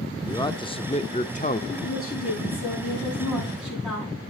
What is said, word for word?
You ought to submit your tongue.